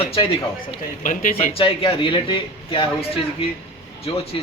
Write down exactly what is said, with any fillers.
सच्चाई दिखाओ। सच्चाई बनते सच्चाई क्या, रियलिटी क्या है उस चीज़ की, जो चीज़